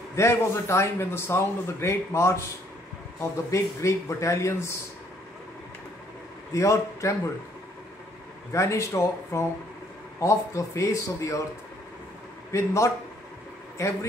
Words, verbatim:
There was a time when the sound of the great march of the big Greek battalions, the earth trembled, vanished off from off the face of the earth, with not every